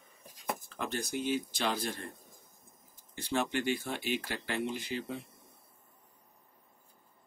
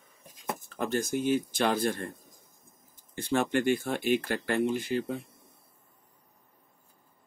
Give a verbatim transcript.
अब जैसे ये चार्जर है, इसमें आपने देखा एक रेक्टेंगुलर शेप है